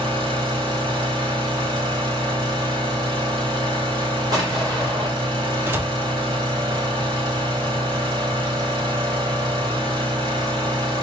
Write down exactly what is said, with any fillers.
(no speech)